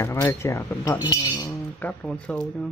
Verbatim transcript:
cái chè cẩn thận nó cắt con sâu chứ.